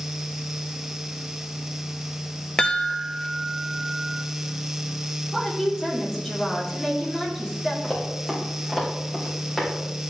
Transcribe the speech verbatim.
What have you done, Mister Gerard, to make him like you so?